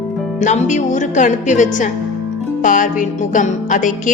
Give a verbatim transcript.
நம்பி ஊருக்கு அனுப்பி வச்சேன். பார்வின் முகம் அதை